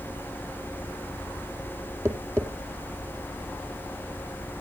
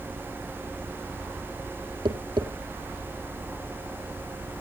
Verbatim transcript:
(no speech)